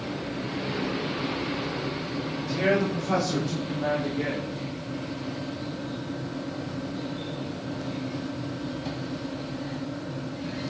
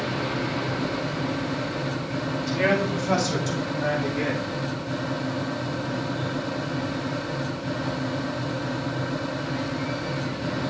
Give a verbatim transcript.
Tear the professor to command again.